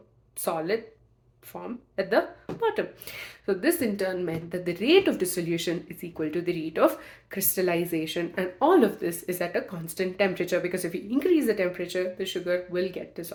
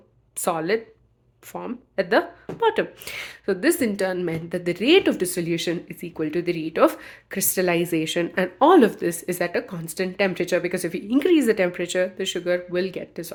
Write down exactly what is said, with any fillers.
solid form at the bottom. So this in turn meant that the rate of dissolution is equal to the rate of crystallization, and all of this is at a constant temperature, because if you increase the temperature, the sugar will get dissolved.